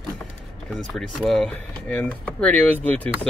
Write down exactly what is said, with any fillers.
because it's pretty slow. And the radio is Bluetooth, so